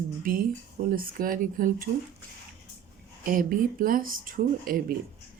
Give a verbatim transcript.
b whole square equal to ab plus two a b.